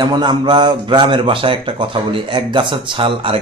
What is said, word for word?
যেমন আমরা গ্রামের ভাষায় একটা কথা বলি, এক গাছের ছাল আরেক